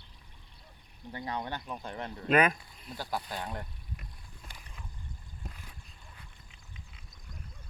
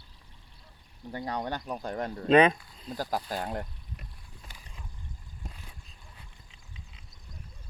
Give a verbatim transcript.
มันจะเงาไหมนะลองใส่แว่นดูนะมันจะตัดแสงเลย